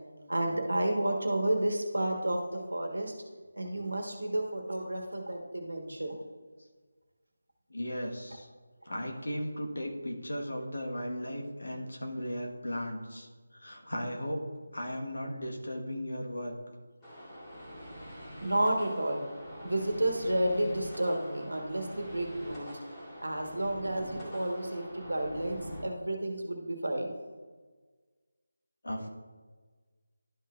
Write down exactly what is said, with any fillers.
And I watch over this part of the forest, and you must be the photographer that they mentioned. Yes, I came to take pictures of the wildlife and some rare plants. I hope I am not disturbing your work. Not at all. Visitors rarely disturb me unless they take notes. As long as you follow safety guidelines, everything would be fine. Of